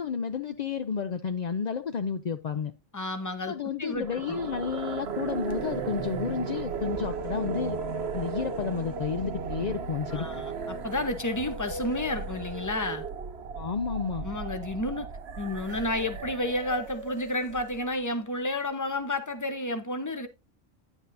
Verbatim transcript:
வந்து மிதந்துட்டே இருக்கும் பாருங்க தண்ணி. அந்த அளவுக்கு தண்ணி ஊத்தி வைப்பாங்க. ஆமாங்க. அது அது வந்து குத்தி இந்த வெயில் விட்டுரும். நல்லா கூடும்போது அது கொஞ்சம் உறிஞ்சு கொஞ்சம் அப்பதான் வந்து அந்த ஈரப்பதம் அதுக்கு இருந்துகிட்டே இருக்கும் அந்த ஆ செடிக்கு. அப்பதான் அந்த செடியும் பசுமையா இருக்கும் இல்லைங்களா? ஆமாமா. ஆமாங்க. அது இன்னொன்னு இன்னொன்னு நான் எப்படி வெய்ய காலத்த புரிஞ்சுக்கிறேன்னு பார்த்தீங்கன்னா, என் புள்ளையோட முகம் பார்த்தா தெரியும். என் பொண்ணு இருக்கு.